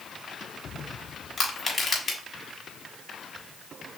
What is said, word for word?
(no speech)